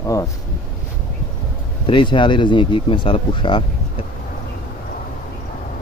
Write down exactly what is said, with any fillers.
Ó, três realeiras aqui começaram a puxar.